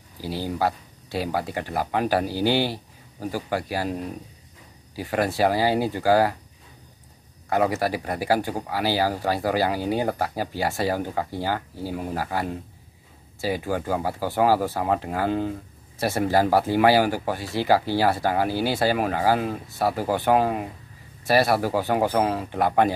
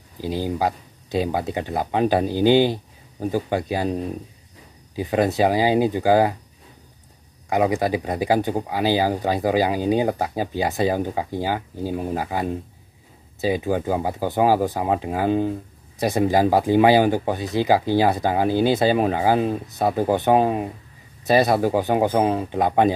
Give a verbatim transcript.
Ini empat D empat tiga delapan, dan ini untuk bagian diferensialnya ini juga kalau kita diperhatikan cukup aneh ya. Untuk transistor yang ini letaknya biasa ya untuk kakinya. Ini menggunakan C dua dua empat nol atau sama dengan C sembilan empat lima ya untuk posisi kakinya. Sedangkan ini saya menggunakan satu nol C satu nol nol delapan ya.